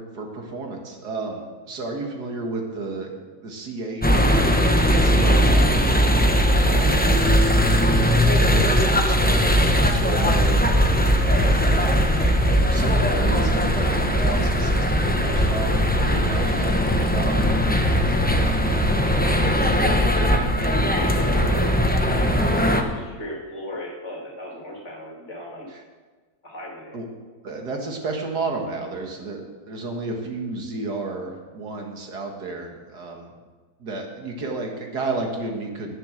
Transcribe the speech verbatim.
for performance. Um, so are you familiar with the the C A N some of that is kind of like one specific page, um, Superior Floor at uh, one thousand horsepower down on a highway. oh, uh, that's a special model now. There's the, there's only a few Z R ones out there um, that you can like a guy like you and me couldn't